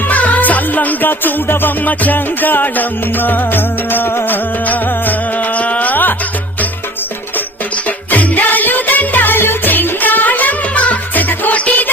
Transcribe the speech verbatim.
చల్లంగా చూడవమ్మ చంగాళమ్మ